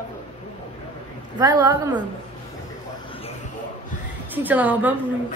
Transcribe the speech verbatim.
Vai logo, mano. Gente, ela rouba muito.